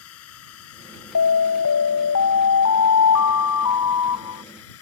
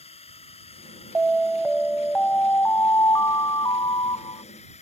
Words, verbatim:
(no speech)